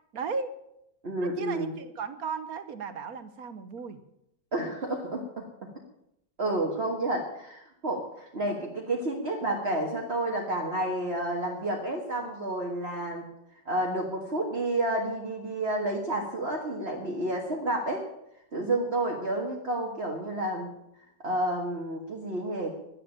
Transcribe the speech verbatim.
Đấy, ừ, nó chỉ là những chuyện còn con thế thì bà bảo làm sao mà vui. Ừ, công nhận. Ồ, này cái cái cái chi tiết bà kể cho tôi là cả ngày ờ, làm việc ấy, xong rồi là ờ, được một phút đi ờ, đi đi đi ờ, lấy trà sữa thì lại bị ờ, sếp gặp ấy. Tự dưng tôi nhớ cái câu kiểu như là ờ, cái gì nhỉ,